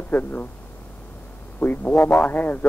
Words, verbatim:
and we'd warm our hands